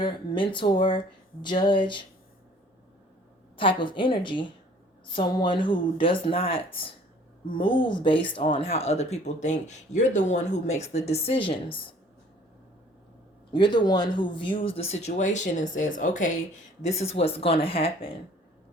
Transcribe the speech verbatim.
mentor, judge type of energy. Someone who does not move based on how other people think. You're the one who makes the decisions. You're the one who views the situation and says, okay, this is what's going to happen.